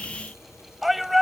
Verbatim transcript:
Are you ready?